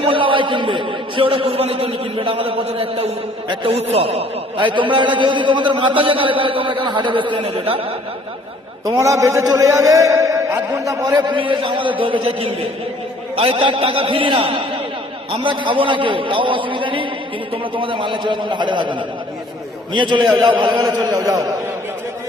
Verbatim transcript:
মোল্লাভাই কিনবে, সে ওটা কুরবানির জন্য কিনবে, এটা আমাদের পথের একটা একটা উৎসব। তাই তোমরা এটা যদি তোমাদের মাথা যেতে তাহলে তোমরা কেন হাটে বেচতে এনেছো? এটা তোমরা বেঁচে চলে যাবে, আধ ঘন্টা পরে ফিরে এসে আমাদের দর বেঁচে কিনবে, তাই তার টাকা ফিরি না, আমরা খাবো না কেউ, তাও অসুবিধা নেই, কিন্তু তোমরা তোমাদের মালে চলে তোমরা হাটে থাকবে না, নিয়ে চলে যাও, যাও ভালো ভালো চলে যাও, যাও।